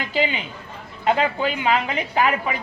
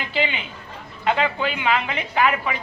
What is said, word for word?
में अगर कोई मांगलिक कार्य पड़